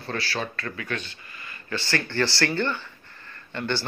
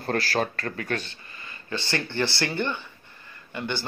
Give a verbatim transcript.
for a short trip because you're, sing you're single and there's